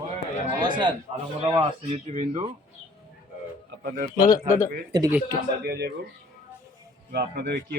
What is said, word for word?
বিন্দু আপনাদের আপনাদের কি